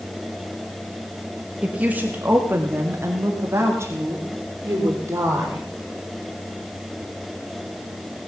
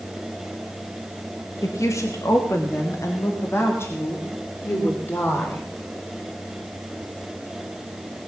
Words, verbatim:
If you should open them and look about you, you would die.